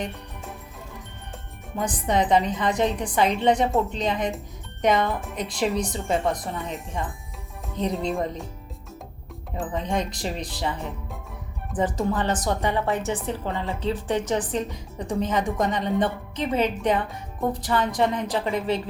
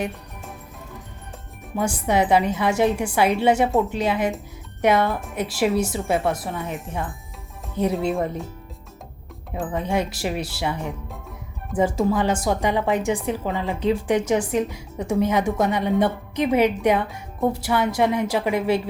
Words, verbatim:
मस्त आहेत. आणि ह्या ज्या इथे साईडला ज्या पोटली आहेत त्या एकशे वीस रुपयापासून आहेत. ह्या हिरवीवाली हे बघा, ह्या एकशे वीसच्या आहेत. जर तुम्हाला स्वतःला पाहिजे असतील, कोणाला गिफ्ट द्यायचे असतील तर तुम्ही ह्या दुकानाला नक्की भेट द्या. खूप छान छान ह्यांच्याकडे वेगवेगळे